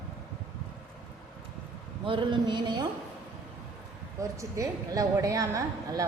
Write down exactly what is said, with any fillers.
மொருளும் மீனையும் பொரிச்சிட்டு நல்லா உடையாமல் நல்லா